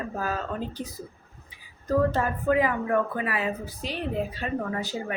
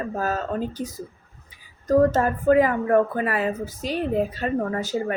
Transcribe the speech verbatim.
বা অনেক কিছু। তো তারপরে আমরা ওখানে আয়া পড়ছি রেখার ননাসের বাড়ি।